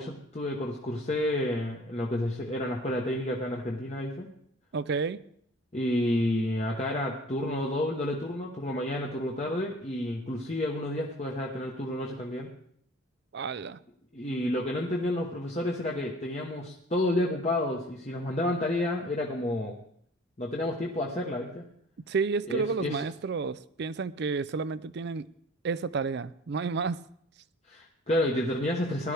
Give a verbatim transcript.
Yo tuve, cursé lo que se, era una escuela técnica acá en Argentina, ¿viste? Ok. Y acá era turno doble, doble turno, turno mañana, turno tarde, e inclusive algunos días podías ya tener turno noche también. ¡Hala! Y lo que no entendían los profesores era que teníamos todo el día ocupados y si nos mandaban tarea era como no teníamos tiempo de hacerla, ¿viste? Sí, es que luego Es, los es, maestros piensan que solamente tienen esa tarea, no hay más. claro, y te terminas estresando